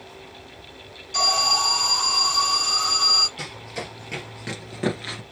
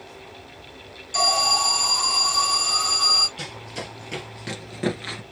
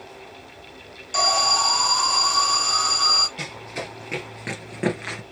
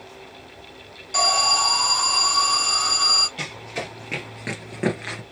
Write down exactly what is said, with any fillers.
(no speech)